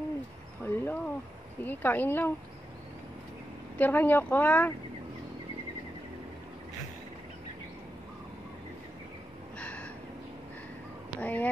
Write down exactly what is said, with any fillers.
Hala. Sige, kain lang. Tirahan niyo ako, ha? Ayan.